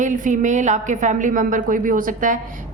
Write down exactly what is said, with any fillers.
male female आपके family member कोई भी हो सकता है,